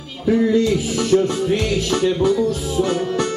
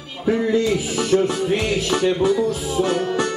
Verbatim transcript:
liscio, strisce, busso,